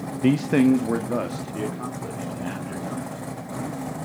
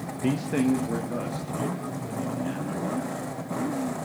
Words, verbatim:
These things were thus to be accomplished.